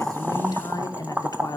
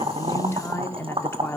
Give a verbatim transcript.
at the noontide and at the twilight.